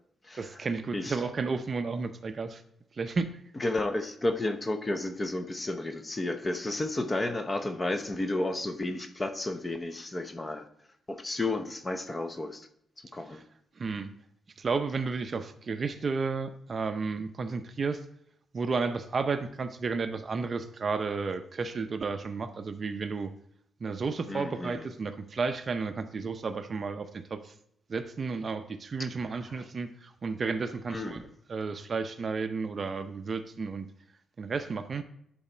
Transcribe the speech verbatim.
Das kenne ich gut. Ich habe Ich, auch keinen Ofen und auch nur zwei Gasflächen. genau, ich glaube, hier in Tokio sind wir so ein bisschen reduziert. Was was sind so deine Art und Weisen, wie du aus so wenig Platz und wenig, sag ich mal, Optionen das meiste rausholst zum Kochen? Hm. Ich glaube, wenn du dich auf Gerichte ähm, konzentrierst, wo du an etwas arbeiten kannst, während etwas anderes gerade köchelt oder schon macht, also wie wenn du eine Soße Mhm. vorbereitest und da kommt Fleisch rein und dann kannst du die Soße aber schon mal auf den Topf setzen und auch die Zwiebeln schon mal anschnitzen und währenddessen kannst du Mhm. äh, das Fleisch schneiden oder würzen und den Rest machen.